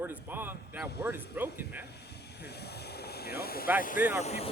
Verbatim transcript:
Word is bond. That word is broken, man. You know, but back then our people